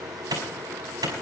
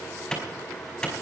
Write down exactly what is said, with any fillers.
(no speech)